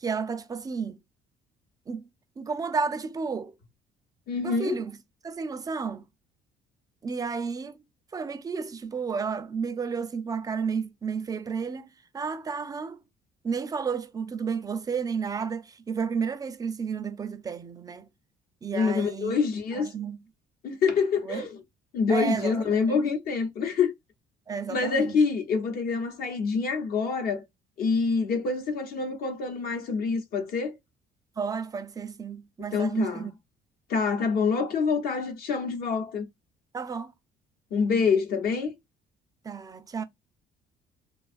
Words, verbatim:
que ela tá, tipo assim, incomodada, tipo, meu Uhum. filho, você tá sem noção? E aí foi meio que isso, tipo, ela meio que olhou assim com a cara meio, meio feia pra ele. Ah, tá, aham. Nem falou, tipo, tudo bem com você, nem nada. E foi a primeira vez que eles se viram depois do término, né? E Ainda também dois aí. dias. Oi? Dois É, dias não é exatamente. pouquinho tempo, né? É, Mas é exatamente. que eu vou ter que dar uma saidinha agora e depois você continua me contando mais sobre isso, pode ser? Pode, pode ser sim. Mais Então tarde a gente tá. termina. Tá, tá bom. Logo que eu voltar, eu já te chamo de volta. Tá bom. Um beijo, tá bem? Tá, tchau.